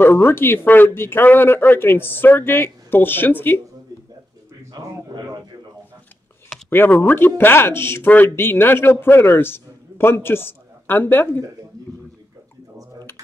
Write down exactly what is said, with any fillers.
A rookie for the Carolina Hurricanes, Sergei Tolshinsky. We have a rookie patch for the Nashville Predators, Pontus Anberg.